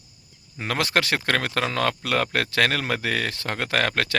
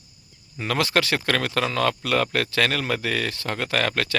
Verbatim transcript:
नमस्कार शेतकरी मित्रांनो, आपलं आपल्या चॅनलमध्ये स्वागत आहे. आपल्या